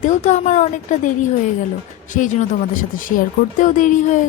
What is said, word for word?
দেখতেও তো আমার অনেকটা দেরি হয়ে গেল, সেই জন্য তোমাদের সাথে শেয়ার করতেও দেরি হয়ে